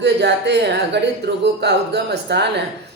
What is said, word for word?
जाते हैं। अगणित रोगों का उद्गम स्थान है।